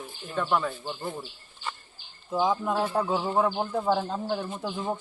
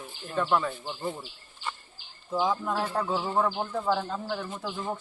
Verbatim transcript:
এটা বানাই গর্ব করি। তো আপনারা একটা গর্ব করে বলতে পারেন আপনাদের মতো যুবক